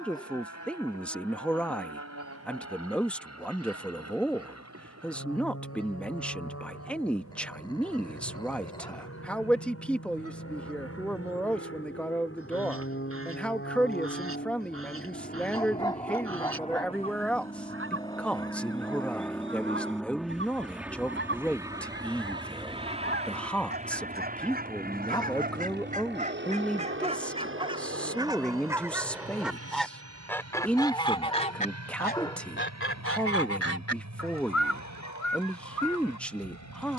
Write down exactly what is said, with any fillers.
wonderful things in Horai, and the most wonderful of all has not been mentioned by any Chinese writer. How witty people used to be here, who were morose when they got out of the door, and how courteous and friendly men who slandered and hated each other everywhere else. Because in Horai there is no knowledge of great evil. The hearts of the people never grow old, only distance, soaring into space. Infinite concavity hollowing before you, and hugely hard.